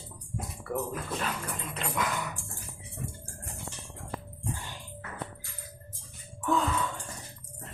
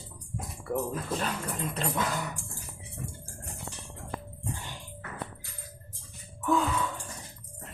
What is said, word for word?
Kauwi ko lang galing trabaho. Oh.